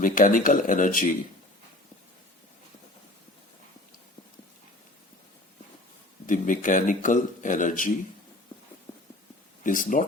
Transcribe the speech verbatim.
mechanical energy the mechanical energy is not